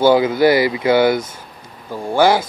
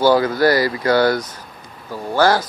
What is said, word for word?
vlog of the day because the last